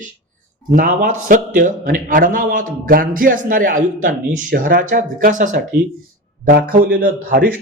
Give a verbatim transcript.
नावात सत्य आणि आडनावात गांधी असणाऱ्या आयुक्तांनी शहराच्या विकासासाठी दाखवलेलं धारिष्ट